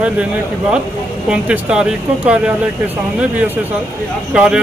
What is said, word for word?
लेने के बाद उनतीस तारीख को कार्यालय के सामने बी एस एस कार्यालय